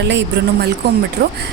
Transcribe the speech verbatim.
ಇಬ್ಬರೂ ಮಲ್ಕೊಂಬಿಟ್ರು.